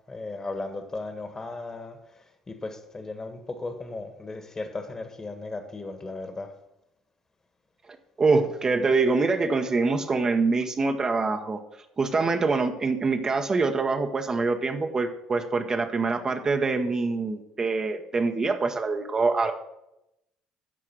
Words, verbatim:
eh, hablando toda enojada y pues te llena un poco como de ciertas energías negativas, la verdad. Uf, ¿qué te digo? Mira que coincidimos con el mismo trabajo. Justamente, bueno, en, en mi caso yo trabajo pues a medio tiempo, pues, pues porque la primera parte de mi, de, de mi día pues se la dedico a